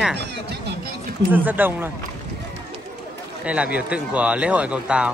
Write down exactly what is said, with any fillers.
Rất rất đông luôn. Đây là biểu tượng của lễ hội cầu Tàu.